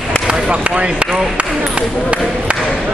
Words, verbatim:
Vai pra frente, go.